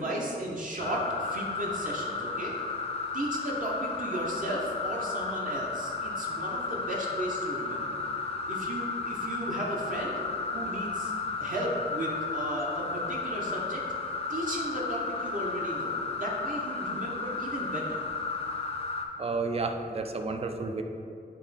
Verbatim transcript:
Advice in short, frequent sessions, okay? Teach the topic to yourself or someone else. It's one of the best ways to remember. If you, if you have a friend who needs help with uh, a particular subject, teach him the topic you already know. That way you will remember even better. Oh uh, yeah, that's a wonderful way.